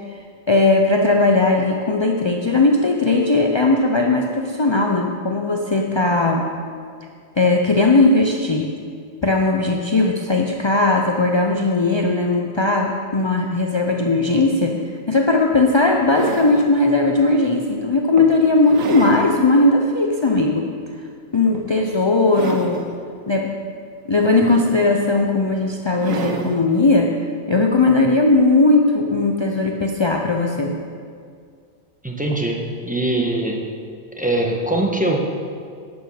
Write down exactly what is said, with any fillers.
é, para trabalhar ali com day trade. Geralmente day trade é um trabalho mais profissional, né? Como você está é, querendo investir para um objetivo de sair de casa, guardar um dinheiro, né? Montar uma reserva de emergência, mas você para para pensar, é basicamente uma reserva de emergência. Então eu recomendaria muito mais uma renda fixa, amigo. Um tesouro, né? Levando em consideração como a gente está hoje na economia, eu recomendaria muito um tesouro I P C A para você. Entendi. E é, como que eu